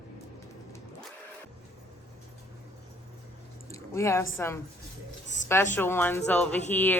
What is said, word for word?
We have some special ones over here.